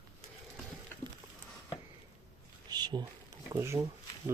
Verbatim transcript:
Ще покажу.